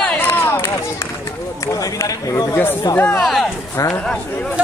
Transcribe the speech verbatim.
Udah biasa semua. Hah?